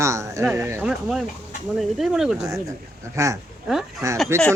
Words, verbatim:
হ্যাঁ আমার মানে এটাই মনে করছেন হ্যাঁ হ্যাঁ হ্যাঁ